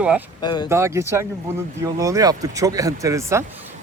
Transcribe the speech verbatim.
var. Evet. Daha geçen gün bunun diyaloğunu yaptık. Çok enteresan.